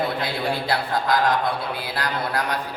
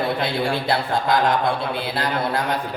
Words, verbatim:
โมชัยโยนิจังสัพพะลาภาตุเมนะโมนะมัสสิ